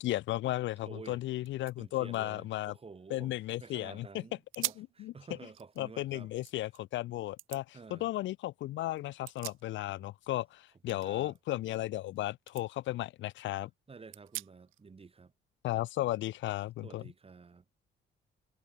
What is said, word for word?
เกียรติมากๆเลยครับคุณโอ้ยต้นที่ที่ได้คุณต้นมาเป็นเกียรติเลยมาโอ้โหเป็นหนึ่งในไม่ขเสียง นาดนั้นครับขอบ คุณมาเป็นหนึ่งมากครับในเสียงของการโหวตได้เอคุณต้นวันอนี้ขอบคุณมากนะครับสำหรับเวลาเนอะก็ขอบคุเดี๋ยวณครับเผื่อมีอะไรเดี๋ยวบัสโทรเข้าไปใหม่นะครับได้เลยครับคุณบาสยินดีครับครับสวัสดีครับคุสณต้นวัสดีครับ